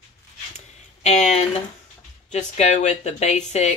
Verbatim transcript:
and just go with the basic